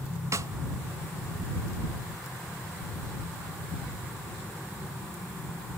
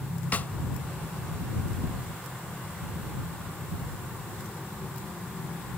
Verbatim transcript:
(no speech)